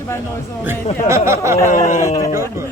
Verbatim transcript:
Ben de o yüzden ona hediye aldım.